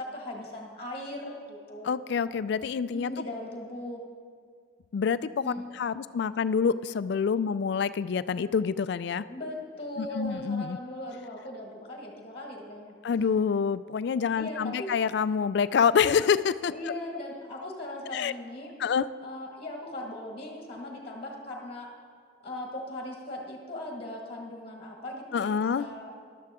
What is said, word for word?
kehabisan air gitu. Oke oke, berarti intinya Di tuh dalam tubuh. berarti pokoknya Mhm. harus makan dulu sebelum memulai kegiatan itu gitu kan ya? Mhm Betul, harus mhm mhm. sarapan dulu. Aduh aku udah dua kali ya, tiga kali itu kayaknya. Aduh, pokoknya jangan Iya sampai tapi kayak kamu blackout. iya dan aku sekarang-sekarang ini, Heeh. eee, iya aku carbo loading sama ditambah karena, eee, Pocari Sweat itu ada kandungan apa gitu yang Heeh. bisa